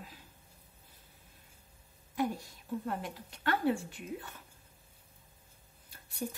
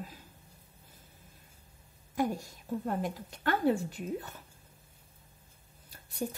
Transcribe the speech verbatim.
Allez, on va mettre donc un œuf dur. C'est